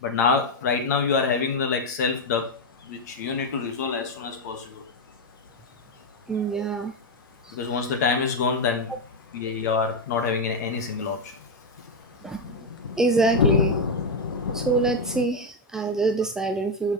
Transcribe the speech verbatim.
But now, right now, you are having the like self dub, which you need to resolve as soon as possible. Mm, yeah. Because once the time is gone, then you are not having any, any single option. Exactly. So let's see. I'll just decide in future.